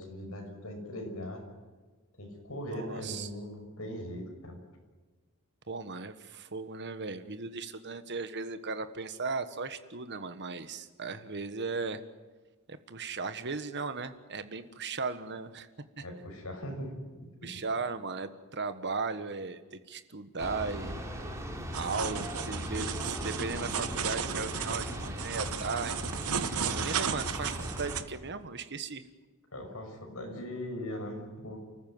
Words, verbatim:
Atividade pra entregar. Tem que correr, né? Não, Nossa. não tem jeito, cara. Pô, mano, é fogo, né, velho? Vida de estudante, às vezes o cara pensa, ah, só estuda, mano, mas às vezes é, é puxar, às vezes não, né? É bem puxado, né? É puxar. Puxado, mano, é trabalho, é ter que estudar, é aula, às vezes, dependendo da faculdade, o cara tem aula de manhã à tarde. E, né, mano, faz faculdade de quê mesmo? Eu esqueci. Cara, eu faço faculdade de elétrico.